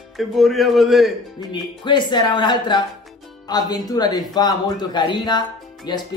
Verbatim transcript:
e moriamo te. Quindi questa era un'altra avventura del F A molto carina. Vi aspettiamo.